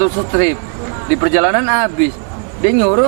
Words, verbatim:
strip di perjalanan habis dia nyuruh